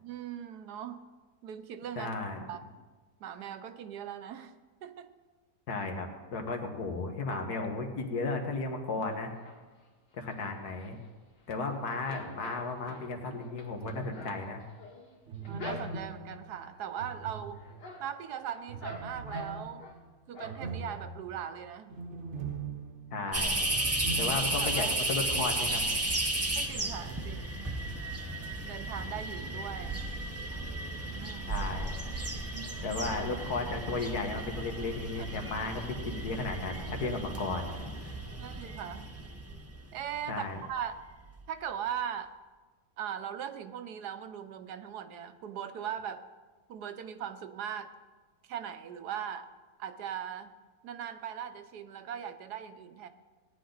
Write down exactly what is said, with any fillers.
อืมเนาะลืมคิดเรื่องใช่นั้นหมาแมวก็กินเยอะแล้วนะ ใช่ครับแล้วก็โอ้โหให้หมาแมวโอ้ยกินเยอะเลยถ้าเลี้ยงมาก่อนนะจะขนาดไหนแต่ว่าม้าม้าว่าม้ามีกษัตริย์ลิงนี้ผมก็น่าสนใจนะเออน่าสนใจเหมือนกันค่ะแต่ว่าเราม้าปีกษัตริย์นี้ส่วนมากแล้วคือเป็นเทพนิยายแบบหรูหราเลยนะใช่แต่ว่าก็ประหยัดมันก็ลดคอนนะครับก็จริงค่ะจริงเดินทางได้อยู่ด้วยใช่แต่ว่าลดคอนจากตัวใหญ่ๆมันเป็นตัวเล็กๆนี้เนี่ยม้าก็ไม่กินเยอะขนาดนั้นถ้าเทียบกับมังกรนั่นสิค่ะเอ๊ะใช่แต่ว่าถ้าเกิดว่าอ่าเราเลือกสิ่งพวกนี้แล้วมันรวมๆกันทั้งหมดเนี่ยคุณโบ๊ทคือว่าแบบคุณโบ๊ทจะมีความสุขมากแค่ไหนหรือว่าอาจจะนานๆไปแล้วอาจจะชินแล้วก็อยากจะได้อย่างอื่นแทน